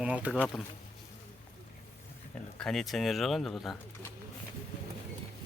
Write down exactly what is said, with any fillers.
он алты клапан. Кондиционер жоқ енді бұда.